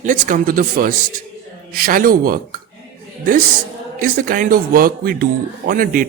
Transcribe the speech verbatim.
Let's come to the first, shallow work. This is the kind of work we do on a day